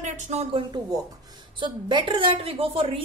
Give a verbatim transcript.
it's not going to work. So better that we go for